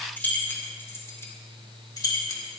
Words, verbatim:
(no speech)